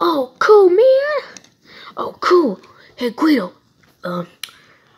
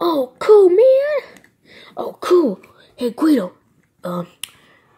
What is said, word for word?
Oh, cool, man. Oh, cool. Hey, Guido. Um,